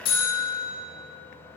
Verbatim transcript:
(no speech)